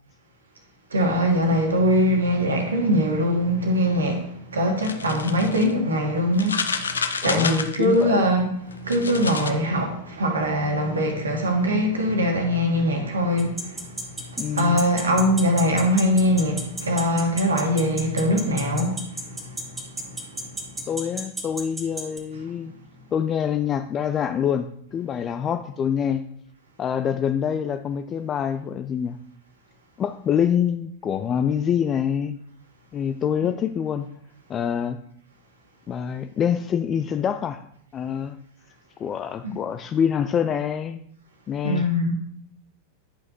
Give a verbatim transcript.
Trời ơi, dạo này tôi nghe nhạc rất là nhiều luôn, tôi nghe nhạc cỡ chắc tầm mấy tiếng một ngày luôn á. Tại vì Kinh cứ, vậy. ơ, cứ cứ ngồi học hoặc là làm việc rồi xong cái cứ đeo tai nghe nghe nhạc thôi. Ờ, Ừm. ông dạo này ông hay nghe nhạc, ờ, thể loại gì, từ nước nào? Tôi á, tôi ờ, tôi nghe là nhạc đa dạng luôn, cứ bài nào hot thì tôi nghe. Ờ, đợt gần đây là có mấy cái bài gọi là gì nhỉ, Bắc Bling của Hòa Minzy này thì tôi rất thích luôn. Ờ, bài Dancing in the Dark à, Ờ, của của Subin Hàng Sơn này, nghe Ừm.